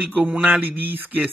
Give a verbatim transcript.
comunali di Ischia e